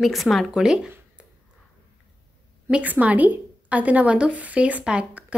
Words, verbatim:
Mix ಮಾಡ್ಕೊಳ್ಳಿ. Mix ಮಾಡಿ ಅದನ್ನು ಒಂದು ಫೇಸ್ ಪ್ಯಾಕ್